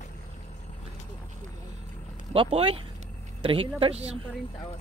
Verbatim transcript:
What boy? three hectares?